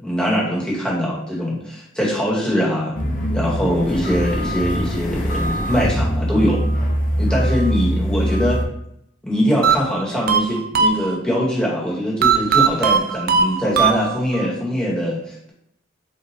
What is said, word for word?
哪哪都可以看到这种在超市啊，然后一些一些一些呃卖场啊都有。但是你，我觉得你一定要看好了上面一些那个标志啊，我觉得这是最好在咱们在加拿大枫叶枫叶的